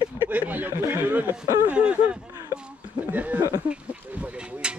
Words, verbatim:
Pak Jokowi dulu nih.